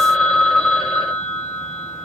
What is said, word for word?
(no speech)